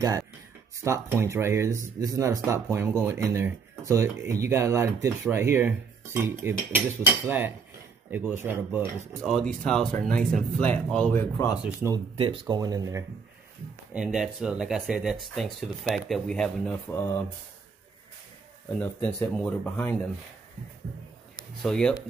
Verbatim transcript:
got stop points right here. This, this is not a stop point. I'm going in there. So if you got a lot of dips right here, see, if, if this was flat, it goes right above. It's, all these tiles are nice and flat all the way across. There's no dips going in there. And that's, uh, like I said, that's thanks to the fact that we have enough uh, enough thin set mortar behind them. So, yep.